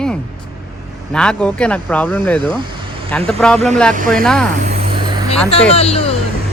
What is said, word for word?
నాకు ఓకే, నాకు ప్రాబ్లం లేదు. ఎంత ప్రాబ్లం లేకపోయినా అంతే.